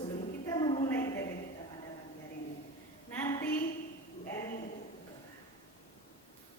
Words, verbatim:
Sebelum kita memulai ibadah kita pada pagi hari ini, nanti Bu Eni untuk berdoa.